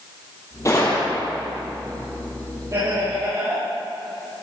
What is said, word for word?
(no speech)